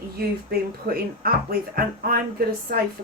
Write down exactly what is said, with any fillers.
you've been putting up with. And I'm going to say, for